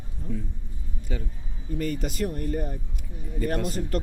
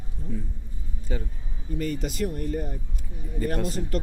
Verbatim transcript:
¿no? Mm, claro. Y meditación, ahí le, le damos el toque